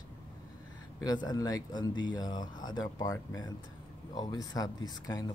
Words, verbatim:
because unlike on the uh, other apartment, you always have this kind of